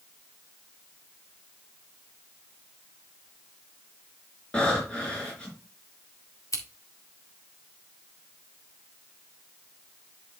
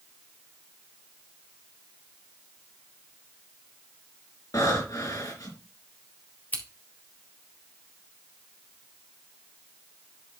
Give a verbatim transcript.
(no speech)